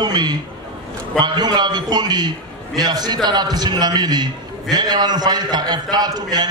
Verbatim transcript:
kwa jumla vikundi mia sita na tisini na mbili vyenye manufaika elfu tatu mia